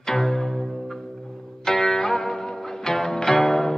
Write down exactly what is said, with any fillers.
(no speech)